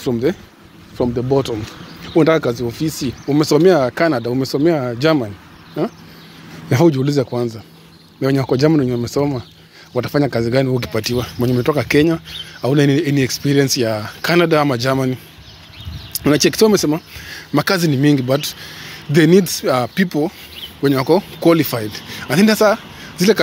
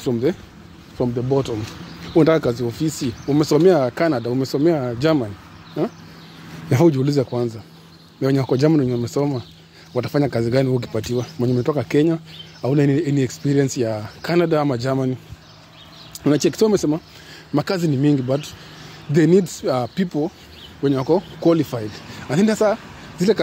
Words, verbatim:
from the from the bottom. Unataka kazi ofisi, umesomea Canada, umesomea German, eh? Yafaa ujiulize kwanza. Wenye wako German wenye wamesoma watafanya kazi gani ukipatiwa? Mwenye umetoka Kenya au any, any experience ya Canada ama Germany. Unacheki so umesema makazi ni mingi but they need uh, people wenye wako qualified. I think that's a zile